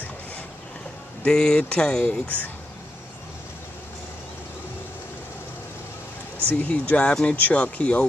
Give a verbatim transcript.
Dead tags. See, he driving a truck. He over